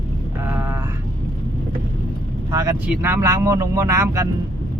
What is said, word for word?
พากันฉีดน้ำล้างหม้อนงหม้อน้ำกัน